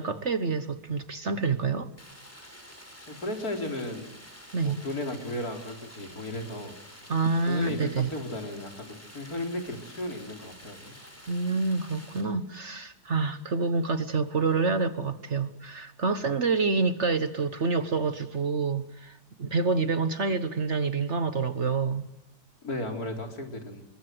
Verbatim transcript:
카페에 비해서 좀 더 비싼 편일까요? 프랜차이즈는 네. 뭐 교내나 교회랑 그렇듯이 동일해서 아, 교내 네네. 카페보다는 약간 좀 선임들끼리 수요는 있는 것 같아요. 음, 그렇구나. 아, 그 부분까지 제가 고려를 해야 될 것 같아요. 그 학생들이니까 이제 또 돈이 없어가지고 백 원, 이백 원 차이에도 굉장히 민감하더라고요. 네, 아무래도 학생들은